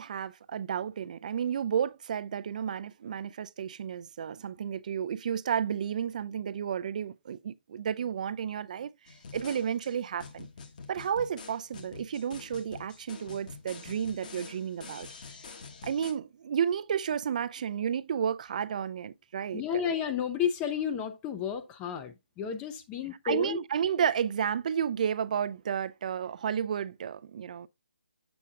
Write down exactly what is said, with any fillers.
have a doubt in it. I mean, you both said that, you know, manif- manifestation is uh, something that you, if you start believing something that you already you, that you want in your life, it will eventually happen. But how is it possible if you don't show the action towards the dream that you're dreaming about? I mean, you need to show some action. You need to work hard on it, right? Yeah, yeah, yeah. Nobody's telling you not to work hard. You're just being I told. mean, I mean the example you gave about that uh, Hollywood, uh, you know,